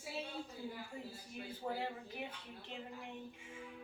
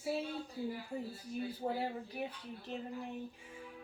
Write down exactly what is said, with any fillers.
Please use whatever gift you've given me